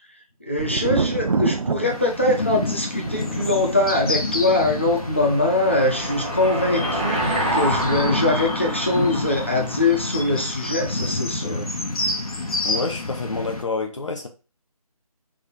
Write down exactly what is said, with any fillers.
Euh, Je, je- je pourrais peut-être en discuter plus longtemps avec toi à un autre moment. Euh, je suis convaincu que je vais- j'aurai quelque chose à dire sur le sujet, ça c'est sûr. Ouais, je suis parfaitement d'accord avec toi et ça